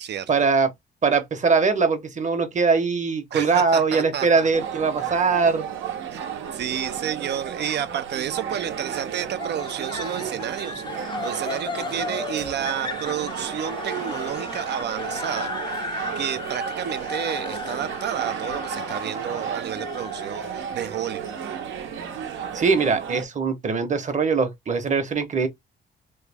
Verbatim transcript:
cierto. para, para empezar a verla, porque si no uno queda ahí colgado y a la espera de ver qué va a pasar. Sí, señor. Y aparte de eso, pues lo interesante de esta producción son los escenarios, los escenarios que tiene y la producción tecnológica avanzada, que prácticamente está adaptada a todo lo que se está viendo a nivel de producción de Hollywood. Sí, mira, es un tremendo desarrollo, los, los escenarios son incre-